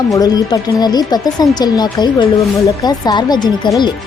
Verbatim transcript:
ಮೂಡಲಗಿ ಪಟ್ಟಣದಲ್ಲಿ ಪಥಸಂಚಲನ ಕೈಗೊಳ್ಳುವ ಮೂಲಕ ಸಾರ್ವಜನಿಕರಲ್ಲಿ